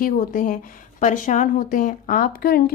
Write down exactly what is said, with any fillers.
दुखी होते हैं, परेशान होते हैं, आपके और इनके